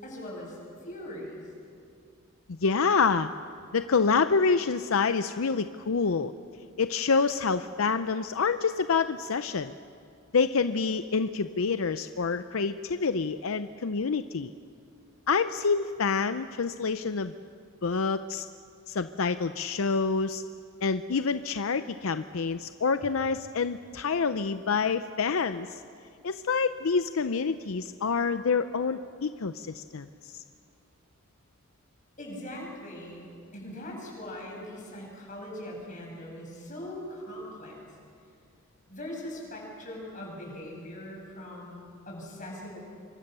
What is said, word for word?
as well as theories. Yeah, the collaboration side is really cool. It shows how fandoms aren't just about obsession, they can be incubators for creativity and community. I've seen fan translation of books, subtitled shows, and even charity campaigns organized entirely by fans. It's like these communities are their own ecosystems. Exactly. And that's why the psychology of fandom is so complex. There's a spectrum of behavior from obsessive